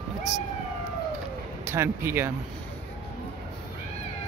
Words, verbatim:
It's ten p m